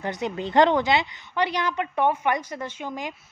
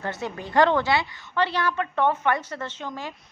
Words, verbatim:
घर से बेघर हो जाएं और यहाँ पर टॉप फाइव सदस्यों में